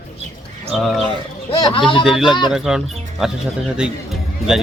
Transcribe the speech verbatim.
বেশি দেরি লাগবে না, কারণ আসার সাথে সাথেই গাড়ি